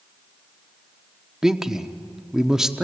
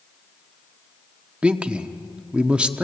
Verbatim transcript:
Binky, we must